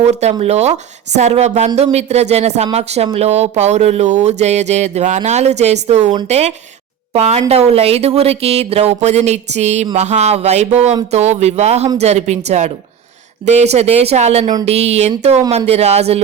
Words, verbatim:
ముహూర్తంలో సర్వ బంధుమిత్ర జన సమక్షంలో పౌరులు జయ జయ ధ్వానాలు చేస్తూ ఉంటే పాండవుల ఐదుగురికి ద్రౌపదినిచ్చి మహావైభవంతో వివాహం జరిపించాడు. దేశ దేశాల నుండి ఎంతో మంది రాజులు